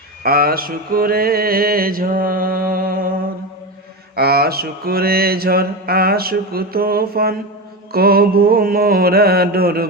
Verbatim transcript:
আশু করে ঝড় আশু করে ঝড় আশুক তোফান কবু মোরা ডরব